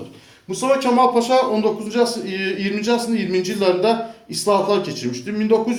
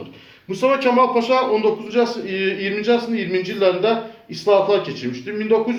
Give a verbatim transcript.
Mustafa Kemal Paşa on dokuzuncu əsrin iyirminci əsrin iyirminci illərində islahatlar keçirmişdir.